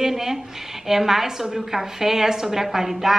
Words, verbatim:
né? É mais sobre o café, sobre a qualidade.